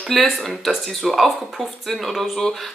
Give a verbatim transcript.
Spliss und dass die so aufgepufft sind oder so.